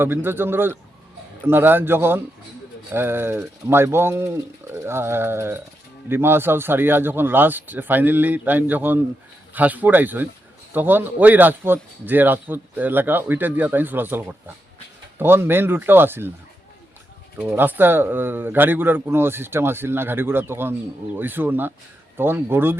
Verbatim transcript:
রবীন্দ্রচন্দ্র নারায়ণ যখন মাইবং ডিমা হাসাও সারিয়া যখন last finally time যখন খাসপুর আইসেন তখন ওই রাজপথ যে রাজপথ এলাকা ওইটা দিয়া তাই চলাচল করতাম। তখন মেইন রুটটাও আসিল না, তো রাস্তা গাড়ি ঘোড়ার কোনো সিস্টেম আসিল না, গাড়ি ঘোড়া তখন ওইসও না, তখন গরু